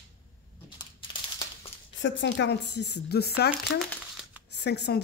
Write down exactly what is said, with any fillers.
sept cent quarante-six de sac, cinq cent